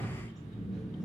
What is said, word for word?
(no speech)